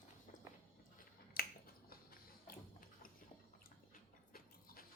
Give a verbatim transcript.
(no speech)